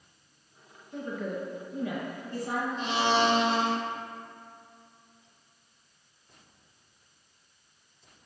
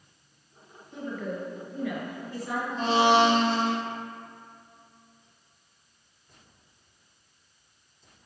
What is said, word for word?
Sim, porque, mira, quizás nosotros